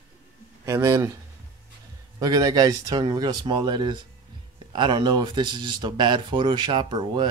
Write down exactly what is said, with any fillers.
And then look at that guy's tongue. Look how small that is. I don't know if this is just a bad Photoshop or what.